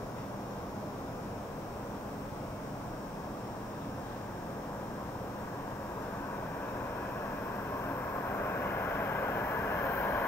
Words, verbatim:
(no speech)